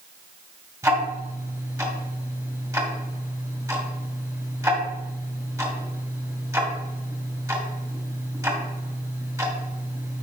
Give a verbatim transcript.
(no speech)